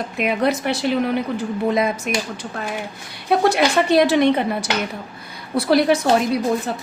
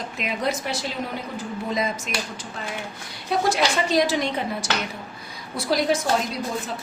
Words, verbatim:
सकते हैं अगर स्पेशली उन्होंने कुछ झूठ बोला है आपसे या कुछ छुपाया है या कुछ ऐसा किया जो नहीं करना चाहिए था, उसको लेकर सॉरी भी बोल सकते हैं।